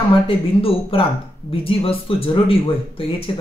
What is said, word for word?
માટે બિંદુ ઉપરાંત બીજી વસ્તુ જરૂરી હોય તો એ છે